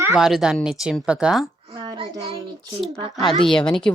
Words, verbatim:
వారు దానిని చింపక అది ఎవనికి